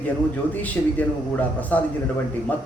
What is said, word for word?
విద్యను జ్యోతిష్య విద్యను కూడా ప్రసాదించినటువంటి